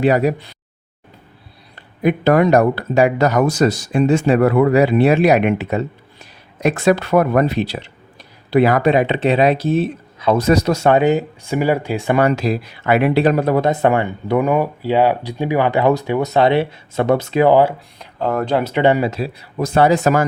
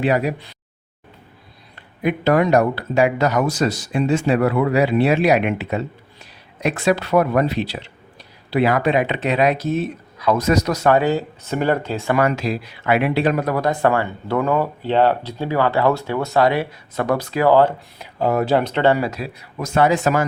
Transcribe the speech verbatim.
आगे. It turned out that the houses in this neighborhood were nearly identical except for one feature. तो यहाँ पे writer कह रहा है कि हाउसेस तो सारे सिमिलर थे, समान थे. आइडेंटिकल मतलब होता है समान. दोनों या जितने भी वहाँ पे हाउस थे वो सारे सबर्ब्स के और जो एम्स्टर्डम में थे वो सारे समान